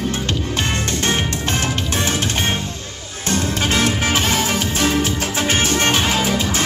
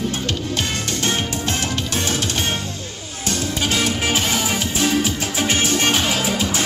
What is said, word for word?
(no speech)